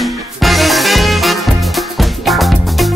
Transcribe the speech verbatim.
(no speech)